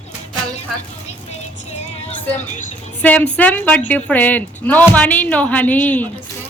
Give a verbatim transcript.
তাহলে থাক same same same but different no money no honey